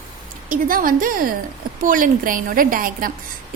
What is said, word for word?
இதுதான் வந்து pollen கிரைனோட diagram.